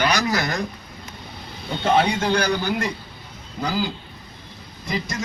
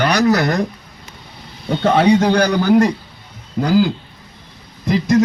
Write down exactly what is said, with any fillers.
దానిలో ఒక ఐదు వేల మంది నన్ను తిట్టి